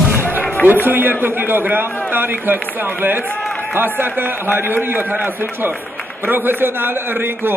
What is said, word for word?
ութսունյոթ կիլոգրամ, տարիքը քսանվեց, հասակը հարյուր յոթանասունչորս, պրոֆեսիոնալ ռինգում